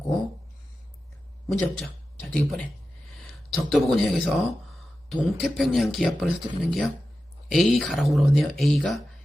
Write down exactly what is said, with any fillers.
고 문제 없죠. 자, 디귿번에 적도부근 해역에서 동태평양 기압번에 서투르는 게요. A 가라고 물어보네요. A가